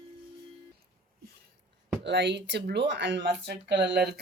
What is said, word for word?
Light blue and mustard கலரில் இருக்குது.